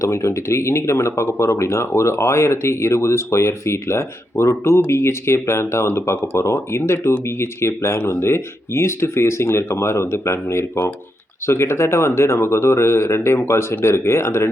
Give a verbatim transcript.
Thousand twenty three இன்றைக்கி நம்ம என்ன பார்க்க போகிறோம் அப்படின்னா ஒரு ஆயிரத்தி இருபது ஸ்கொயர் ஃபீட்டில் ஒரு டூ பிஹெச்கே பிளான்ட்டாக வந்து பார்க்க போகிறோம். இந்த டூ பிஹெச்கே பிளான் வந்து ஈஸ்ட் ஃபேஸிங்கில் இருக்க மாதிரி வந்து பிளான் பண்ணியிருக்கோம். ஸோ கிட்டத்தட்ட வந்து நமக்கு வந்து ஒரு ரெண்டே முக்கால் சென்ட் இருக்குது. அந்த ரெண்டு